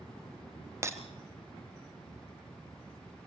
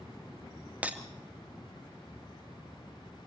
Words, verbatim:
(no speech)